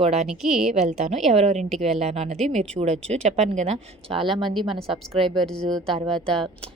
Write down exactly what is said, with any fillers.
కోవడానికి వెళ్తాను. ఎవరెవరింటికి వెళ్ళాను అన్నది మీరు చూడొచ్చు. చెప్పాను కదా, చాలామంది మన సబ్స్క్రైబర్స్ తర్వాత